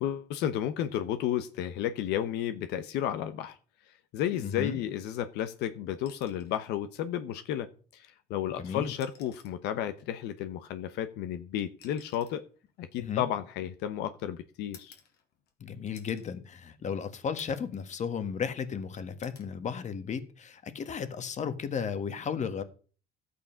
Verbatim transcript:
بُص، أنتم ممكن تربطوا استهلاك اليومي بتأثيره على البحر، زي اهم، إزاي إزازة بلاستيك بتوصل للبحر وتسبب مشكلة. لو الأطفال جميل. شاركوا في متابعة رحلة المخلفات من البيت للشاطئ، أكيد اهم، طبعًا هيهتموا أكتر بكتير. جميل جدًا. لو الأطفال شافوا بنفسهم رحلة المخلفات من البحر للبيت، أكيد هيتأثروا كده ويحاولوا يغ